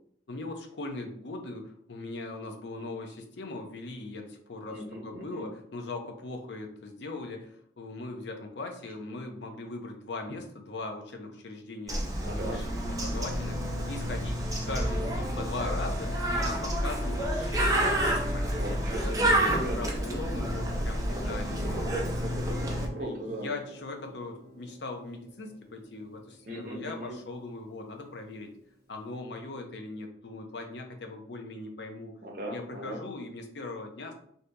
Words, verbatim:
Но мне вот в школьные годы, у меня у нас была новая система, ввели, и я до сих пор рад, что Мгм, такое было, мгм. но жалко, плохо это сделали. Э, мы в девятом классе, мы могли выбрать два места, два учебных учреждения высших образовательных и сходить каждый из них по два раза, и нам показывали это было прям всегда И Ого. я человек, который вот мечтал медицински пойти в эту сферу. Мгм, Я мгм. пошел, думаю: "Вот, надо проверить, оно мое это или нет". Думаю, два дня хотя бы более-менее пойму. Ага, Я ага. прихожу, и мне с первого дня